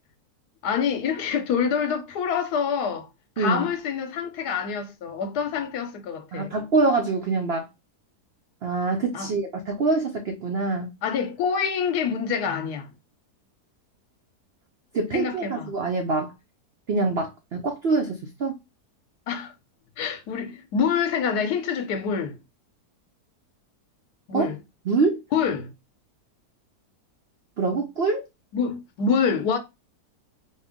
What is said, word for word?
아니, 이렇게 돌돌돌 풀어서 응. 감을 수 있는 상태가 아니었어. 어떤 상태였을 것 같아? 아, 다 꼬여가지고 그냥 막, 아, 아, 그치. 막 다 꼬여 있었겠구나. 아니, 꼬인 게 문제가 아니야. 그 생각해봐. 팽팽해가지고 아예 막, 그냥 막 꽉 조여 있었었어? 우리, 물 생각, 내가 힌트 줄게, 물. 어? 물. 물? 물. 뭐라고? 꿀? 물. 물. 워,